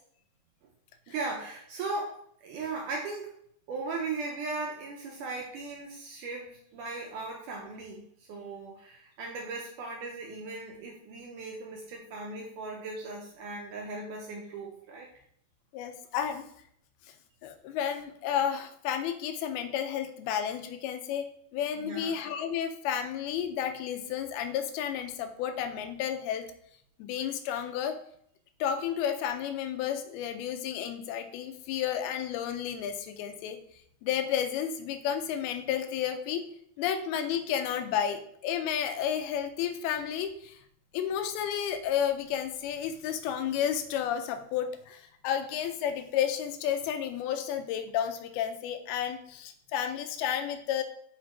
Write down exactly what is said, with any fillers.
Yeah. So, yeah, I think over behavior in society is shaped by our family. So, and the best part is even if we make a mistake, family forgives us and uh, help us improve, right? Yes, and when uh, family keeps a mental health balanced, we can say when we Yeah. have a family that listens, understand, and support our mental health being stronger, talking to a family members reducing anxiety, fear, and loneliness, we can say their presence becomes a mental therapy that money cannot buy. A, ma- a healthy family emotionally, uh, we can say, is the strongest uh, support against the depression, stress, and emotional breakdowns, we can say. And families stand with the